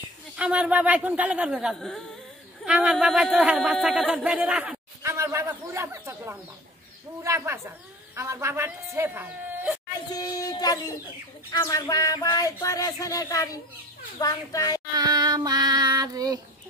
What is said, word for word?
আমার বাবা কোন কালে করবে রাজনীতি? আমার বাবা তো বাচ্চা কাচ্চা বেড়ে রাখা। আমার বাবা পুরা বাচ্চা লম্বা, পুরা বাচ্চা। আমার বাবার সে ভাই ইটালি। আমার বাবাই করে সেনেটারি বাংটায়। আমার